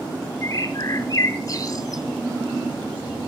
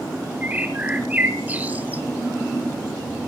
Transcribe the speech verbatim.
(no speech)